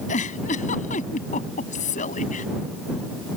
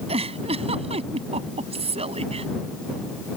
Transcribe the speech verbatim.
I know, silly.